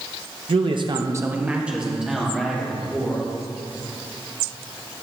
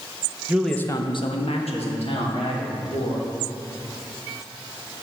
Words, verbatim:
Julius found them selling matches in the town, right? Or